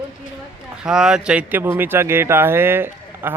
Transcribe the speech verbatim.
हा चैत्यभूमीचा गेट आहे.